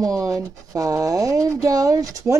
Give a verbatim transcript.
One, five dollars, twenty.